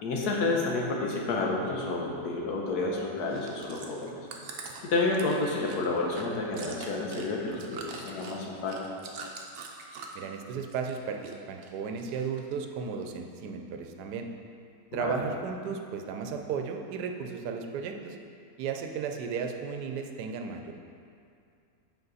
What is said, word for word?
En estas redes también participan adultos o de autoridades locales o solo jóvenes. Y también me pregunto si la colaboración entre generaciones ayuda a que los proyectos tengan más impacto. Mira, en estos espacios participan jóvenes y adultos como docentes y mentores también. Vale. Trabajar juntos pues da más apoyo y recursos a los proyectos y hace que las ideas juveniles tengan mayor impacto.